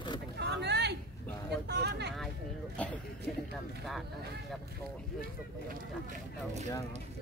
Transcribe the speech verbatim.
con ơi con con này thì lúc trên tầm xa trong phố suốt suốt trong